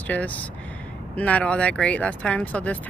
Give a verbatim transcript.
just not all that great last time, so this time